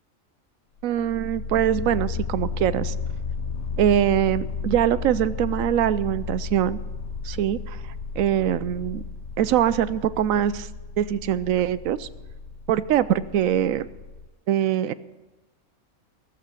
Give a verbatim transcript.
Mm, pues bueno, sí, como quieras. Eh, ya lo que es el tema de la alimentación, sí, Eh, eso va a ser un poco más decisión de ellos. ¿Por qué? Porque eh,